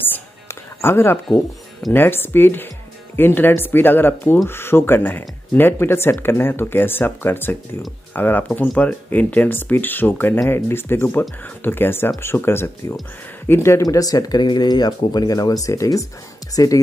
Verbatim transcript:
अगर आपको net speed internet speed अगर आपको शो करना है, नेट मीटर सेट करना है तो कैसे आप कर सकते हो। अगर आपका फ़ोन पर इंटरनेट स्पीड शो करना है डिस्प्ले के ऊपर तो कैसे आप शो कर सकते हो। इंटरनेट मीटर सेट करने के लिए आपको ओपन करना होगा सेटिंग्स। सेटिंग्स